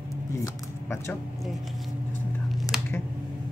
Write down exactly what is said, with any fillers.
이 맞죠? 네. 됐습니다. 이렇게